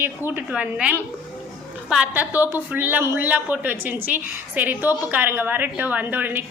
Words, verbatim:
கூட்டிட்டு வந்தேன். பார்த்தா தோப்பு ஃபுல்லாக முள்ளாக போட்டு வச்சிருந்துச்சி. சரி தோப்புக்காரங்க வரட்டும், வந்த உடனே